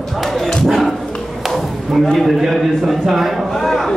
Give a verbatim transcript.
I'm going to give the judges some time.